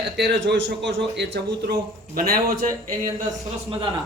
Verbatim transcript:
અત્યારે જોઈ શકો છો એ ચબૂતરો બનાવ્યો છે, એની અંદર સરસ મજાના